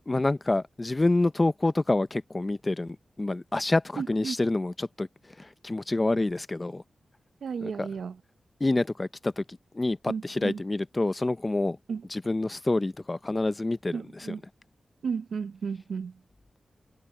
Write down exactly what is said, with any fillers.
まあなんか自分の投稿とかは結構見てるん、まあ足跡確認してるのもちょっと気持ちが悪いですけど、いやいなんかやいや。いいねとか来た時にパッうんうんて開いてみると、その子もうん自分のストーリーとかは必ず見てうんるんですうんよね。うんうんうんうん。